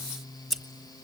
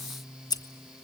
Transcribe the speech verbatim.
(no speech)